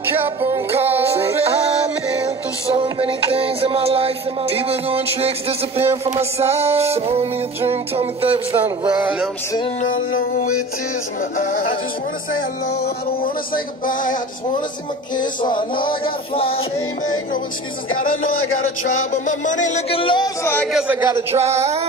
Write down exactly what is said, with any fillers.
Kept on calling. I've been through so many things in my life. People doing tricks, disappearing from my side. Showed me a dream, told me that was down the ride. Now I'm sitting all alone with tears in my eyes. I just wanna say hello, I don't wanna say goodbye. I just wanna see my kids, so I know I gotta fly. Can't make no excuses, gotta know I gotta try. But my money looking low, so I guess I gotta try.